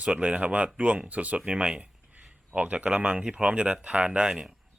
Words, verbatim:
สดเลยนะครับว่าด้วงสดๆใหม่ๆออกจากกระมังที่พร้อมจะทานได้เนี่ย